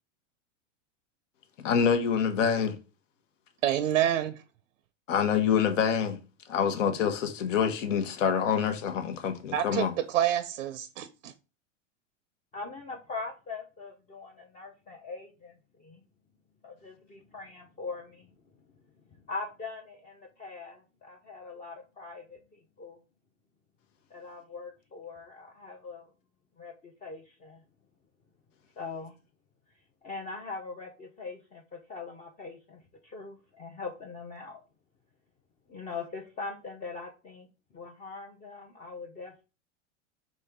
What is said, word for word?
I know you in the vein. Amen. I know you in the vein. I was gonna tell Sister Joyce she needs to start her own nursing home company. I Come took on. the classes. I'm in the process of doing a nursing agency, so just be praying for me. I've done it in the past. I've had a lot of private people that I've worked for. I have a reputation. So, and I have a reputation for telling my patients the truth and helping them out. You know, if it's something that I think will harm them, I would definitely